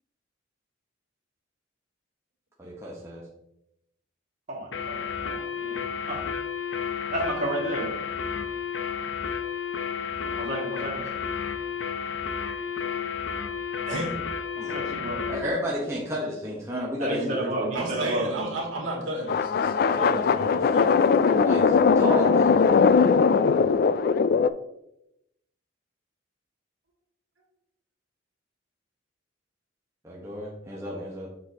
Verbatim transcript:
Oh, you cut says. Oh my god. Oh. That's my cut right there. One second, one second. Like, everybody can't cut at the same time. We gotta set them up. I'm saying, I'm, I'm, I'm not cutting this. Back door. Hands up, hands up.